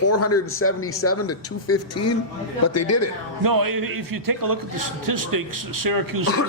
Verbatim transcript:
four hundred seventy-seven to two fifteen, but they did it. No, if you take a look at the statistics, Syracuse